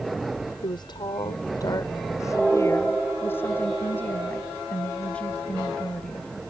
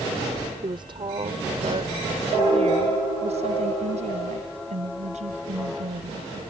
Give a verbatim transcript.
He was tall, dark, severe, with something engineered in the rigid immobility of him.